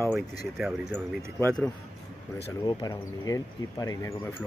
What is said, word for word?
veintisiete de abril de dos mil veinticuatro. Un saludo para don Miguel y para Inés Gómez Flores.